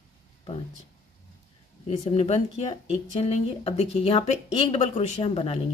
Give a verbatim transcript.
पाँच, ये से हमने बंद किया, एक चेन लेंगे। अब देखिए यहाँ पे एक डबल क्रोशिया हम बना लेंगे